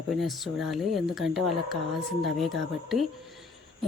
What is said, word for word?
happiness చూడాలి, ఎందుకంటే వాళ్ళకి కావాల్సింది అవే కాబట్టి